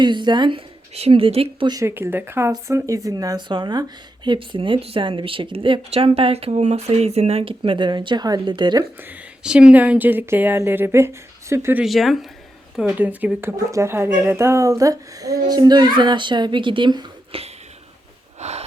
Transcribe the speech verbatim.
O yüzden şimdilik bu şekilde kalsın. İzinden sonra hepsini düzenli bir şekilde yapacağım. Belki bu masayı izinden gitmeden önce hallederim. Şimdi öncelikle yerleri bir süpüreceğim. Gördüğünüz gibi köpükler her yere dağıldı. Şimdi o yüzden aşağıya bir gideyim.